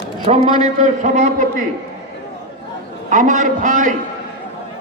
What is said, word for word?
সম্মানিত সভাপতি, আমার ভাই